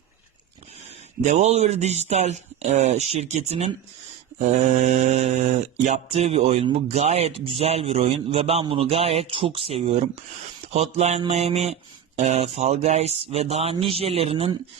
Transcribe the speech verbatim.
Devolver Digital e, şirketinin e, yaptığı bir oyun. Bu gayet güzel bir oyun ve ben bunu gayet çok seviyorum. Hotline Miami, e, Fall Guys ve daha nicelerinin